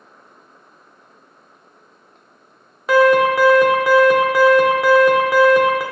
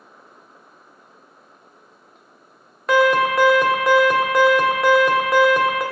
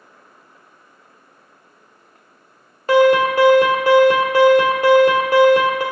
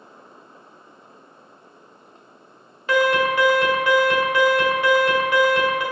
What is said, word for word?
(no speech)